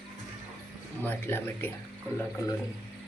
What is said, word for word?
એટલા માટે કલર કલરની